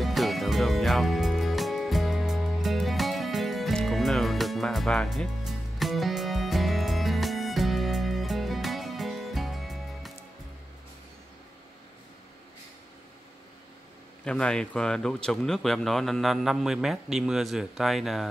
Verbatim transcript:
Tử đấu đầu nhau, cũng nào được mạ vàng hết. Em này độ chống nước của em nó là năm mươi mét, đi mưa rửa tay là